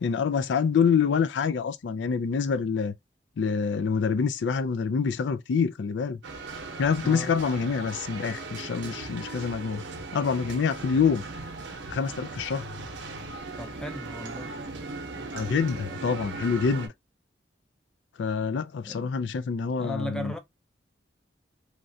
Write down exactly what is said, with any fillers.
يعني اربع ساعات دول ولا حاجه اصلا يعني بالنسبه لل ل- لمدربين السباحه. المدربين بيشتغلوا كتير خلي بالك. يعني انا كنت ماسك اربع مجاميع بس من الاخر، مش مش مش كذا مجموعه، اربع مجاميع في اليوم، خمس آلاف في الشهر. طب حلو والله. آه جدا طبعا، حلو جدا. فلا بصراحه انا شايف ان هو انا اللي جربت